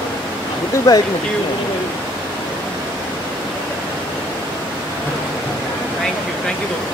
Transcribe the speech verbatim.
Buti ba itu? Thank you, thank you.